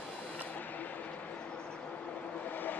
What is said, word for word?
(no speech)